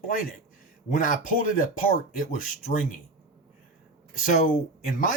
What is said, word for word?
explain it. When I pulled it apart, it was stringy. So in my